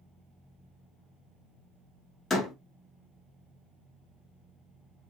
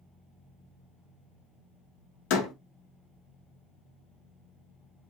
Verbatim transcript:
(no speech)